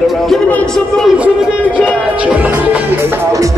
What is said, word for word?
Give me make some noise for the D J!